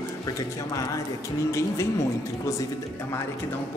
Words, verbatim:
porque aqui é uma área que ninguém vem muito, inclusive é uma área que dá um